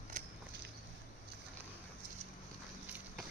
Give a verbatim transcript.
(no speech)